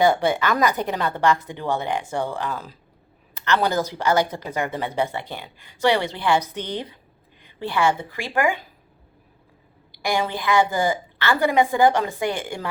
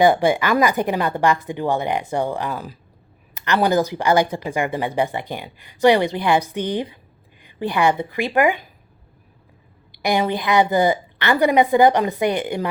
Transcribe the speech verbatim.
up, but I'm not taking them out the box to do all of that. So um, I'm one of those people. I like to preserve them as best I can. So anyways, we have Steve. We have the Creeper. And we have the, I'm going to mess it up. I'm going to say it in my